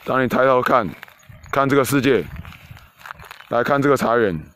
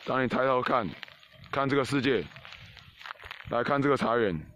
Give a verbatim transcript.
当你抬头看，看这个世界，来看这个茶园。